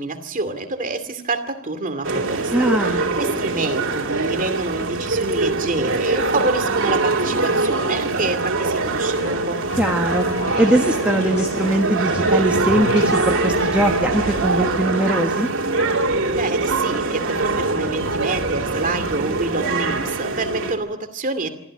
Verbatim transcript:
eliminazione, dove si scarta a turno una proposta. Ah, Questi metodi rendono le decisioni leggere e favoriscono la partecipazione anche tra chi si conosce poco. chiaro. Ed esistono degli strumenti digitali semplici per questi giochi, anche con gruppi numerosi? Beh, sì, piattaforme come Mentimeter, Slido o Wheel of Names permettono votazioni e